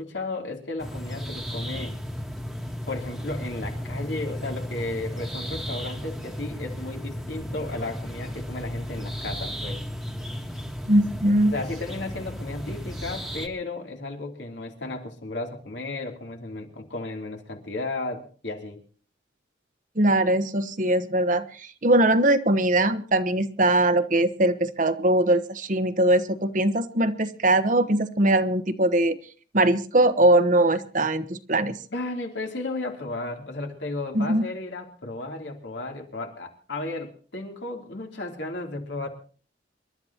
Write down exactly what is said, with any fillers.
escuchado es que la comida que se come, por ejemplo, en la calle, o sea, lo que pues son restaurantes que sí es muy distinto a la comida que come la gente en la casa, pues. O Ujú. sea, sí termina siendo comida típica, pero es algo que no están acostumbrados a comer o comen en, men- o comen en menos cantidad y así. Claro, eso sí es verdad. Y bueno, hablando de comida, también está lo que es el pescado crudo, el sashimi, todo eso. ¿Tú piensas comer pescado o piensas comer algún tipo de marisco o no está en tus planes? Dale, pues sí lo voy a probar. O sea, lo que te digo, va a Ujú. ser ir a probar y a probar y a probar. A, a ver, tengo muchas ganas de probar.